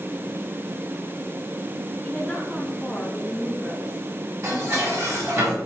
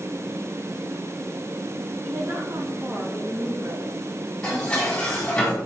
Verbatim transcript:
You had not gone far when you knew her.